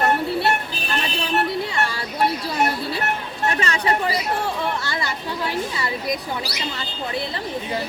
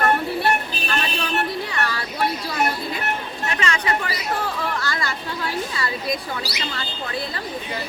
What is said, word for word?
জন্মদিনে আমার জন্মদিনে আর বোনের জন্মদিনে এটা আসার পরে তো আর আসা হয়নি, আর বেশ অনেকটা মাস পরে এলাম, এসে